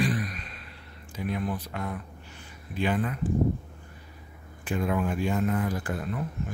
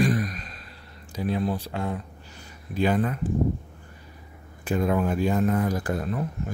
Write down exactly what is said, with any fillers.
teníamos a Diana, que adoraban a Diana, la cara, ¿no?